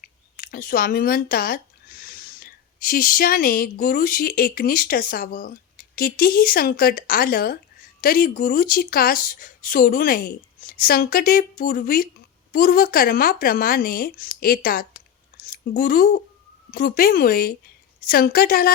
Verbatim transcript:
स्वामी म्हणतात, शिष्याने गुरुशी एकनिष्ठ असावं. कितीही संकट आलं तरी गुरुची कास सोडू नये. संकटे पूर्वी पूर्वकर्माप्रमाणे येतात. गुरु कृपेमुळे संकटाला